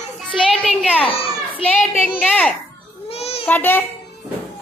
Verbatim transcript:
Slate எங்க? Slate எங்க? காட்டு.